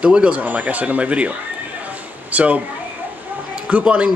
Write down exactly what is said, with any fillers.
the wiggles on, like I said in my video. So couponing